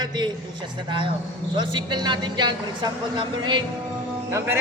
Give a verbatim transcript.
two shots na tayo. So, ang signal natin dyan, for example, number eight. Number